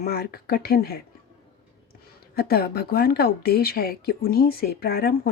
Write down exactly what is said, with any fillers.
मार्ग कठिन है। अतः भगवान का उपदेश है कि उन्हीं से प्रारंभ